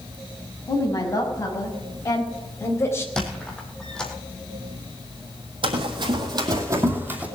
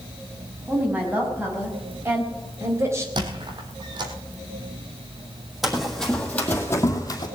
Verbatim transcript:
Only my love, Papa. And, and that...